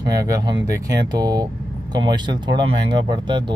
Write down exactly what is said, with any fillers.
में अगर हम देखें तो कमर्शियल थोड़ा महंगा पड़ता है, दो